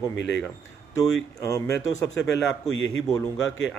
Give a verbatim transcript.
को मिलेगा। तो आ, मैं तो सबसे पहले आपको यही बोलूँगा कि